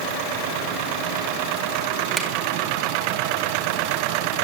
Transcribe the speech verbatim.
(no speech)